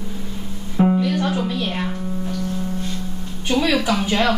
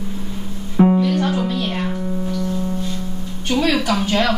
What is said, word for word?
你隻手做乜嘢啊？做咩要撳住喺度？